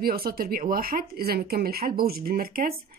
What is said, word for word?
تربيع قصاد تربيع واحد. إذا بنكمل حل بوجد المركز